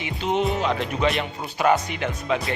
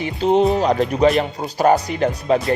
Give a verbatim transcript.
itu, ada juga yang frustrasi dan sebagainya.